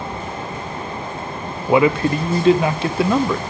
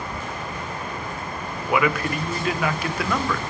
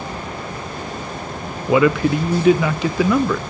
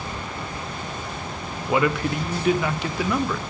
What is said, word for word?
What a pity you did not get the number.